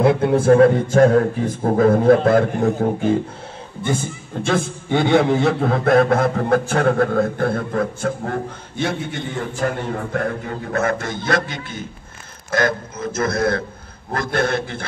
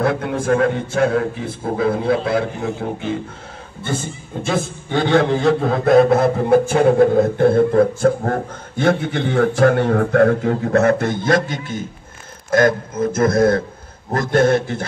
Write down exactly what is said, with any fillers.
बहुत दिनों से हमारी इच्छा है कि इसको गढ़निया पार्क में, क्योंकि जिस जिस एरिया में यज्ञ होता है वहाँ पे मच्छर अगर रहते हैं तो अच्छा, वो यज्ञ के लिए अच्छा नहीं होता है, क्योंकि वहाँ पे यज्ञ की जो है बोलते हैं कि